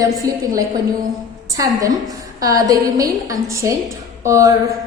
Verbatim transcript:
them flipping, like when you turn them, uh, they remain unchanged, or